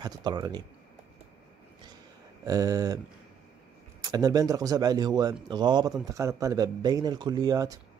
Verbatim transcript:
بحث الطلعاني. آه أن البند رقم سبعة اللي هو ضوابط انتقال الطلبة بين الكليات